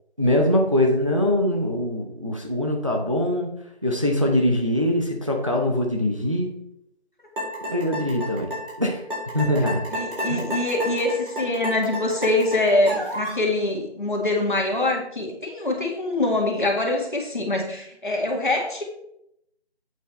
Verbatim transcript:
Mesma coisa, não, o o o Uno tá bom, eu sei só dirigir ele, se trocar eu não vou dirigir. Aprendeu a dirigir também. E e e esse Siena de vocês é aquele modelo maior que tem um tem um nome, agora eu esqueci, mas é é o hatch?